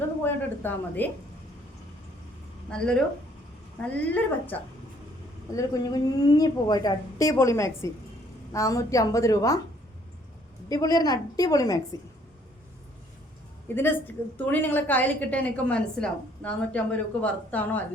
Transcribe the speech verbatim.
ഇതുപോലെ എടുത്താൽ മതി. നല്ലൊരു നല്ലൊരു പച്ച, നല്ലൊരു കുഞ്ഞു കുഞ്ഞു പൂവായിട്ട് അടിപൊളി മാക്സി. നാനൂറ്റി അമ്പത് രൂപ. അടിപൊളി പറഞ്ഞാൽ അടിപൊളി മാക്സി. ഇതിൻ്റെ തുണി നിങ്ങളെ കയ്യിൽ കിട്ടിയാൽ എനിക്ക് മനസ്സിലാവും നാനൂറ്റി അമ്പത് രൂപക്ക് വർത്താണ് അല്ല